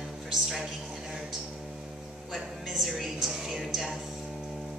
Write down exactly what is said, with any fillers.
for striking inert. What misery to fear death.